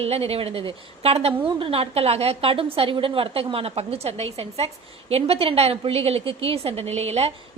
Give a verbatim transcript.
நிறைவடைந்தது. கடந்த மூன்று நாட்களாக கடும் சரிவுடன் வர்த்தகமான பங்குச்சந்தை சென்செக்ஸ் எண்பத்தி இரண்டாயிரம் புள்ளிகளுக்கு கீழ் சென்ற நிலையில